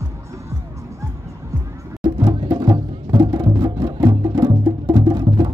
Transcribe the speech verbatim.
(no speech)